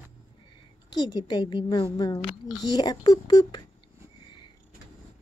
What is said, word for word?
Get it, baby Momo. Yeah, boop boop.